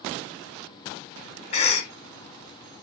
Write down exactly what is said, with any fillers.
(no speech)